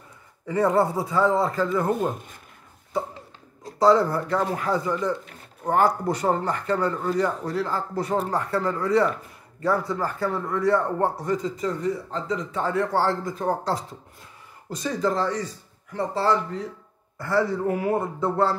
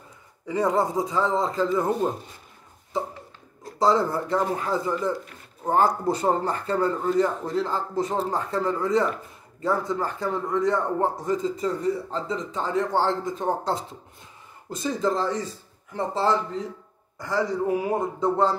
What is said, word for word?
إني رفضت هاي وأركل اللي هو طلبها، قاموا حازوا عليه وعقبوا صور المحكمة العليا، ولين عقبوا صور المحكمة العليا قامت المحكمة العليا ووقفت التنفيذ، عدلت التعليق وعقبت ووقفته. والسيد الرئيس احنا طالبين هذه الأمور الدوام